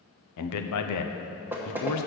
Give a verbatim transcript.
and bit by bit, he forced